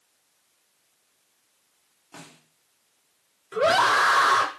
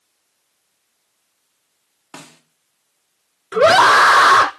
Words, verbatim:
(no speech)